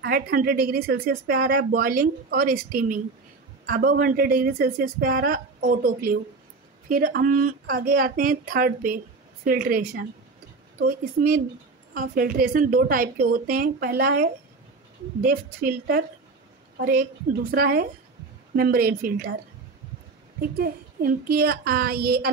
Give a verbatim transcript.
Eight hundred degree Celsius पे आ रहा है बॉइलिंग और steaming, above hundred degree Celsius पे आ रहा है ऑटोक्लेव। फिर हम आगे आते हैं थर्ड पे, फिल्ट्रेशन। तो इसमें फिल्ट्रेशन दो टाइप के होते हैं, पहला है डेप्थ फिल्टर और एक दूसरा है मेम्ब्रेन फिल्टर। ठीक है, इनकी आ, ये